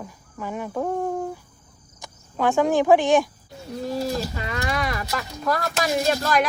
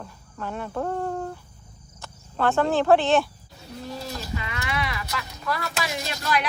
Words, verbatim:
มันน่ะเพิ่นหัวซ้ำนี่พอดีนี่ค่ะปะพอเขาปั้นเรียบร้อยแล้ว